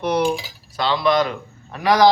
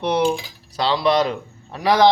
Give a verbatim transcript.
సాంబారు అన్నదా